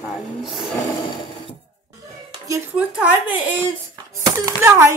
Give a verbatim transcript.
And guess what time it is? Slime!